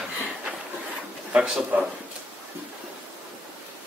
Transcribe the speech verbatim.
Так що так.